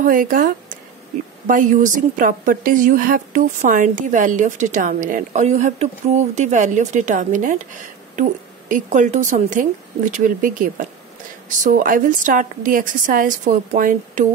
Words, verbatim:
होएगा by using properties you have to find the value of determinant or you have to prove the value of determinant to equal to something which will be given. So I will start the exercise four point two.